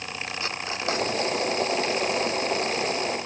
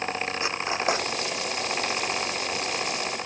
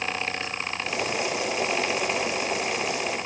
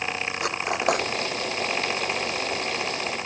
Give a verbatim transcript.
(no speech)